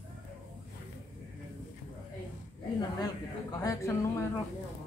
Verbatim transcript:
Siinä on neljäkymmentäkahdeksan numero.